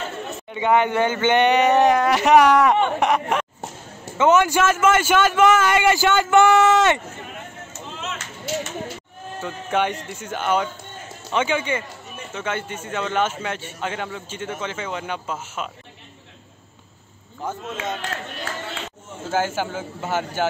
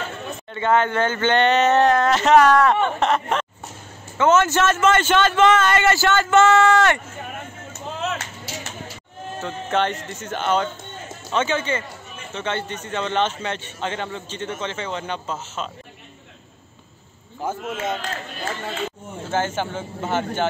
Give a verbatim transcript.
Guys, well played. Come on, Shad boy, Shad boy, आएगा Shad boy. So guys, this is our okay okay. So guys, this is our last match. अगर हम लोग जीते तो qualify, वरना बाहर. तो guys, हम लोग बाहर जा